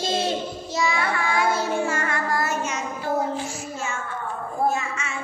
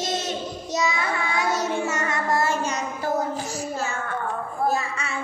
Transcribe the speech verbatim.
Ya Halim Maha Penyantun, Ya Allah, Ya